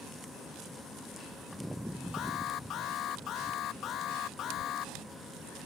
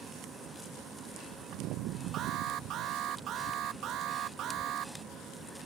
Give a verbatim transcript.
(no speech)